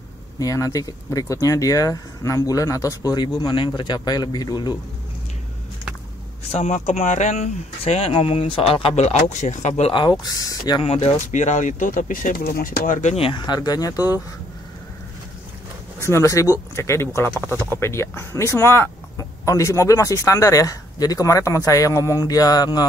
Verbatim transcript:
Nih ya, nanti berikutnya dia enam bulan atau sepuluh ribu mana yang tercapai lebih dulu. Sama kemarin saya ngomongin soal kabel aux ya, kabel aux yang model spiral itu, tapi saya belum ngasih tahu harganya ya. Harganya tuh sembilan belas ribu, ceknya di Bukalapak atau Tokopedia. Ini semua kondisi mobil masih standar ya. Jadi kemarin teman saya yang ngomong dia nge